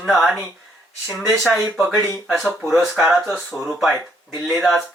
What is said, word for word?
आणि शिंदेशाही पगडी असं पुरस्काराचं स्वरूप आहेत. दिल्लीत आज